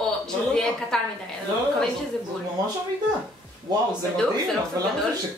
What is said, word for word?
או שזה יהיה קטן מדי, אנחנו מקווים שזה בול. זה ממש עמידה. וואו, זה מדהים, אבל למה זה